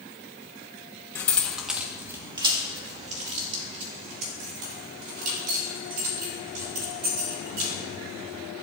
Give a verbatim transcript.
(no speech)